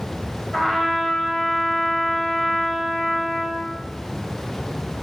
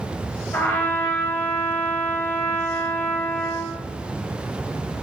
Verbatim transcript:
(no speech)